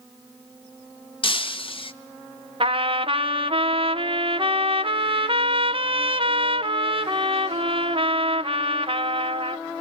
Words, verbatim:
(no speech)